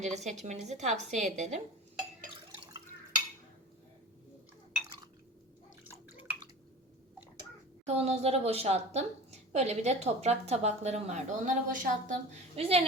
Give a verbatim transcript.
seçmenizi tavsiye ederim. Kavanozlara boşalttım. Böyle bir de toprak tabaklarım vardı. Onlara boşalttım. Üzerine